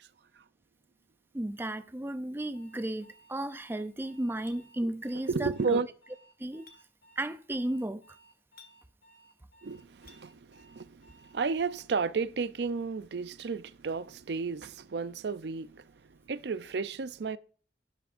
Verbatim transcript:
That would be great. A healthy mind increase the phone. productivity and teamwork. I have started taking digital detox days once a week. It refreshes my